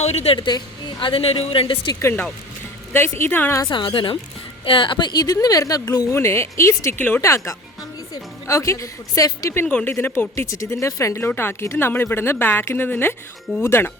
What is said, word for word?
ഒരു ഇതെടുത്തേ, അതിനൊരു രണ്ട് സ്റ്റിക്ക് ഉണ്ടാവും ഗൈസ്. ഇതാണ് ആ സാധനം. അപ്പോൾ ഇതിന്ന് വരുന്ന ഗ്ലൂവിനെ ഈ സ്റ്റിക്കിലോട്ട് ആക്കാം. ഓക്കെ, സേഫ്റ്റി പിൻ കൊണ്ട് ഇതിനെ പൊട്ടിച്ചിട്ട് ഇതിൻ്റെ ഫ്രണ്ടിലോട്ട് ആക്കിയിട്ട് നമ്മൾ ഇവിടെ നിന്ന് ബാക്കിൽ നിന്ന് ഊതണം.